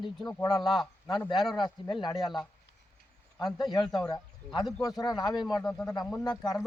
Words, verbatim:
ಇಂಚು ಕೊಡಲ್ಲ, ನಾನು ಬೇರೆಯವ್ರ ಆಸ್ತಿ ಮೇಲೆ ನಡೆಯಲ್ಲ ಅಂತ ಹೇಳ್ತಾವ್ರೆ. ಅದಕ್ಕೋಸ್ಕರ ನಾವೇನು ಮಾಡ್ದು ಅಂತಂದ್ರೆ ನಮ್ಮನ್ನ ಕರೆದು